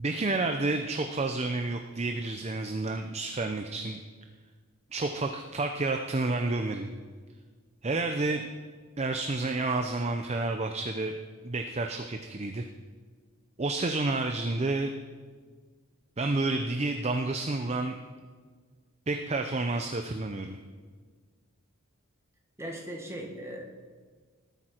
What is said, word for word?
Beck'in herhalde çok fazla önemi yok diyebiliriz en azından Süper Lig için. Çok fark, fark yarattığını ben görmedim. Herhalde Ersun Yanal zamanı Fenerbahçe'de bekler çok etkiliydi. O sezon haricinde ben böyle lige damgasını vuran bek performansı hatırlamıyorum. Ya işte şey, e,